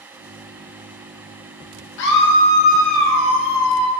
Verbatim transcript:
(no speech)